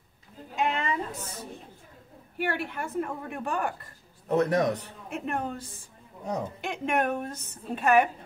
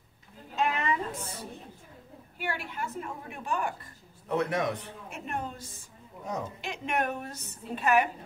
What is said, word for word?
And he already has an overdue book. Oh, it knows? It knows. Oh. It knows, okay?